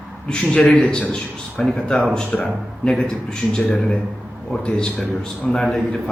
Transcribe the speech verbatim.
Düşünceleriyle çalışıyoruz. Panik hata oluşturan negatif düşüncelerini ortaya çıkarıyoruz. Onlarla ilgili